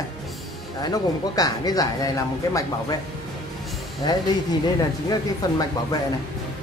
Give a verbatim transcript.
Đấy, nó gồm có cả cái giải này là một cái mạch bảo vệ. Đấy, đây thì đây là chính là cái phần mạch bảo vệ này.